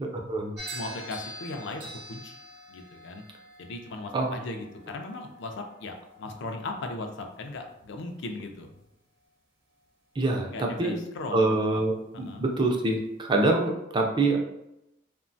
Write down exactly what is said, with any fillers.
Semua aplikasi itu yang lain aku kunci gitu kan. Jadi cuma WhatsApp oh. aja gitu. Karena memang WhatsApp ya mau scrolling apa di WhatsApp kan nggak nggak mungkin gitu. Iya, tapi uh, uh-huh. betul sih. Kadang tapi